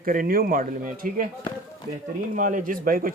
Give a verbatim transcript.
करें new model में, ठीक है, बेहतरीन माल है। जिस भाई को